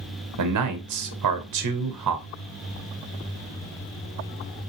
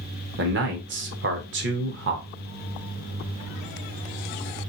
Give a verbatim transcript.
The nights are too hot.